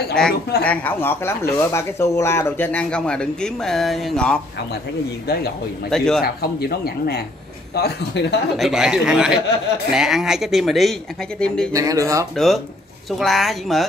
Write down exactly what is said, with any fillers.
đang đang hảo ngọt cái lắm, lựa ba cái sô la đồ trên ăn không à, đừng kiếm uh, ngọt. Không mà thấy cái viên tới rồi mà tới chưa, chưa? Sao không chịu nóng nhận nè. Có rồi đó. Nè, nè, ăn, nè ăn hai trái tim mà đi, ăn hai trái tim đi. Nè ăn được không? Được. Sô la gì mở.